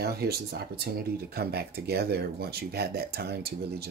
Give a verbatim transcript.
Now here's this opportunity to come back together once you've had that time to really just